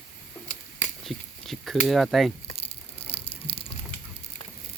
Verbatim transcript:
Chích khứa tay